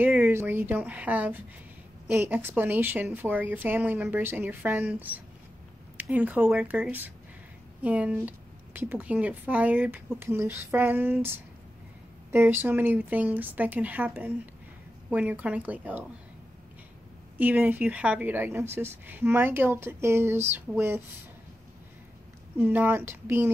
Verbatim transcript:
years where you don't have a explanation for your family members and your friends and co-workers, and people can get fired, people can lose friends. There are so many things that can happen when you're chronically ill, even if you have your diagnosis. My guilt is with not being